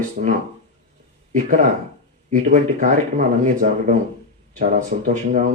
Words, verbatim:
ఇస్తున్నాం. ఇక్కడ ఇటువంటి కార్యక్రమాలన్నీ జరగడం చాలా సంతోషంగా ఉంది.